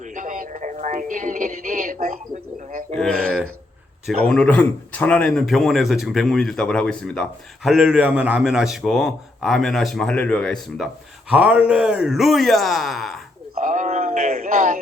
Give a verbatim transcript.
예, 제가 오늘은 천안에 있는 병원에서 지금 백문이일답을 하고 있습니다. 할렐루야 하면 아멘 하시고, 아멘 하시면 할렐루야가 있습니다. 할렐루야!